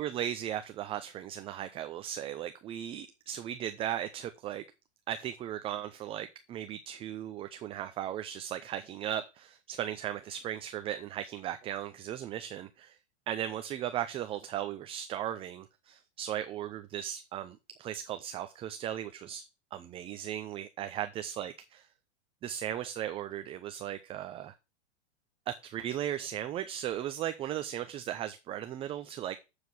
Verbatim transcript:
We were lazy after the hot springs and the hike, I will say. Like we, so we did that. It took like I think we were gone for like maybe two or two and a half hours, just like hiking up, spending time at the springs for a bit, and then hiking back down because it was a mission. And then once we got back to the hotel, we were starving, so I ordered this um, place called South Coast Deli, which was amazing. We I had this like the sandwich that I ordered. It was like uh, a three layer sandwich, so it was like one of those sandwiches that has bread in the middle to like